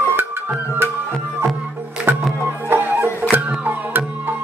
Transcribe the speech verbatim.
(no speech)